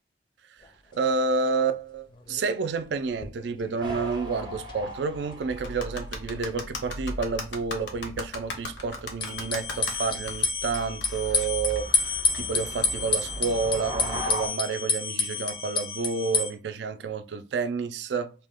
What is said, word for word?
Uh, seguo sempre niente, ti ripeto, non, non guardo sport, però comunque mi è capitato sempre di vedere qualche partita di pallavolo, poi mi piacciono molto gli sport, quindi mi metto a farli ogni tanto, tipo li ho fatti con la scuola, quando mi trovo a mare con gli amici giochiamo a pallavolo, mi piace anche molto il tennis.